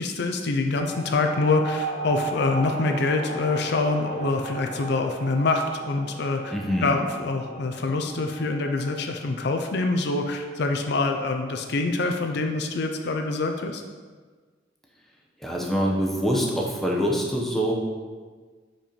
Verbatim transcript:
ist, die den ganzen Tag nur auf äh, noch mehr Geld äh, schauen oder vielleicht sogar auf mehr Macht und äh, Mhm. ja, auch äh, Verluste für in der Gesellschaft in Kauf nehmen. So, sage ich mal, ähm, das Gegenteil von dem, was du jetzt gerade gesagt hast. Ja, also wenn man bewusst auch Verluste so